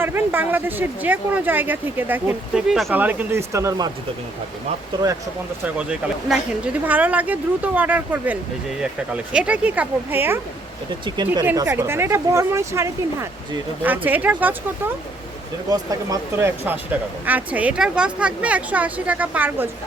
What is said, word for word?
পারবেন বাংলাদেশের যে কোনো জায়গা থেকে। দেখেন প্রত্যেকটা কালারে কিন্তু স্ট্যান্ডার্ড মার্জিত কিন্তু থাকে, মাত্র একশো পঞ্চাশ টাকা গজে কালেকশন। দেখেন যদি ভালো লাগে দ্রুত অর্ডার করবেন। এই যে এই একটা কালেকশন, এটা কি কাপড় ভাইয়া? এটা চিকেন কারি, তাহলে এটা বহরময় সাড়ে তিন হাত। আচ্ছা এটার গজ কত? এর গজ থাকে মাত্র একশো আশি টাকা। আচ্ছা এটার গজ থাকবে একশো আশি টাকা পার গজ।